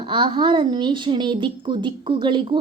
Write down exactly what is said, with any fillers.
ಆಹಾರಾನ್ವೇಷಣೆ ದಿಕ್ಕು ದಿಕ್ಕುಗಳಿಗೂ